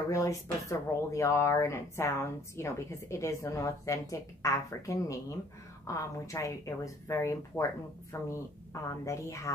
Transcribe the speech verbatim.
really supposed to roll the R, and it sounds, you know, because it is an authentic African name, um, which I, it was very important for me um, that he had.